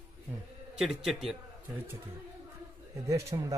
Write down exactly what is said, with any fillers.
ചെടിച്ചട്ടികൾ ചെടിച്ചട്ടികൾ യഥേഷ്ടം